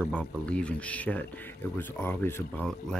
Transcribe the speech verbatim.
about believing shit. It was always about let